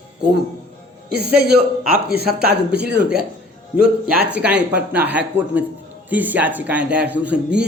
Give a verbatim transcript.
को इससे जो आपकी सत्ता जो विचलित होती है, जो याचिकाएं पटना हाईकोर्ट में तीस याचिकाएं दायर थी, उसमें बीस